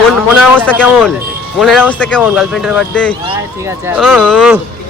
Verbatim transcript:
মনের অবস্থা কেমন? মনের অবস্থা কেমন গার্লফ্রেন্ডের বার্থডে? ঠিক আছে। ও